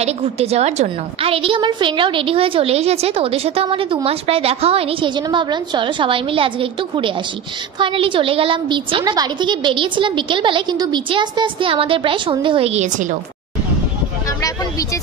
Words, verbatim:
বাইরে ঘুরতে যাওয়ার জন্য। আর এদিকে আমার ফ্রেন্ডরাও রেডি হয়ে চলে এসেছে, তো ওদের সাথে আমাদের দু মাস প্রায় দেখা হয়নি, সেই জন্য ভাবলাম চলো সবাই মিলে আজকে একটু ঘুরে আসি। ফাইনালি চলে গেলাম বিচে। আমরা বাড়ি থেকে বেরিয়েছিলাম বিকেলবেলায়, কিন্তু বিচে আসতে আসতে আমাদের প্রায় সন্ধে হয়ে গিয়েছিল। আমরা এখন বিচে